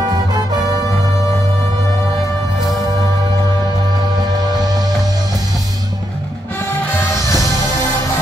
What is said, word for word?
(no speech)